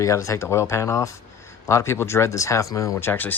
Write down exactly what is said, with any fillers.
You got to take the oil pan off. A lot of people dread this half moon, which actually